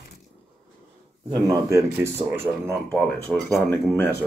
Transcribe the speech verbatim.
Miten noin pieni kissa voisi syödä noin paljon? Se olisi vähän niin kuin mies